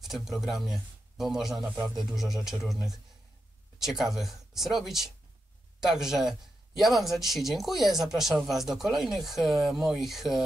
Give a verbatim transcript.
w tym programie, bo można naprawdę dużo rzeczy różnych ciekawych zrobić. Także ja Wam za dzisiaj dziękuję. Zapraszam Was do kolejnych e, moich e,